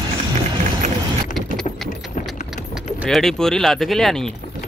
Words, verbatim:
रेड़ी पूरी लद के लियानी है।